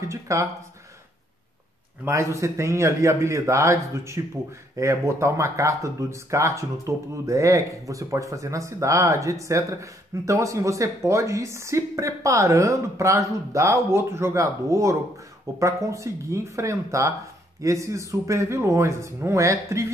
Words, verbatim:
de cartas, mas você tem ali habilidades do tipo é, botar uma carta do descarte no topo do deck, que você pode fazer na cidade, etcétera. Então, assim, você pode ir se preparando para ajudar o outro jogador ou, ou para conseguir enfrentar esses super vilões. Assim, não é trivial.